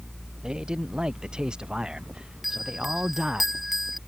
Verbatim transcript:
They didn't like the taste of iron, so they all died.